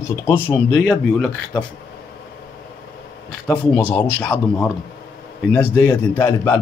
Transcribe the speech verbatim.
في طقوسهم ديت بيقول لك اختفوا اختفوا وما ظهروش لحد النهارده. الناس ديت انتقلت بقى